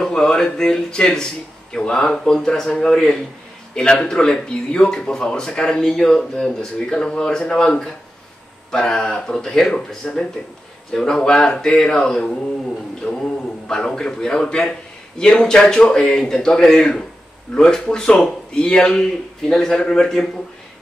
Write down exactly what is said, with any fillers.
Los jugadores del Chelsea que jugaban contra San Gabriel, el árbitro le pidió que por favor sacara al niño de donde se ubican los jugadores en la banca para protegerlo precisamente de una jugada artera o de un, de un balón que le pudiera golpear, y el muchacho eh, intentó agredirlo, lo expulsó y al finalizar el primer tiempo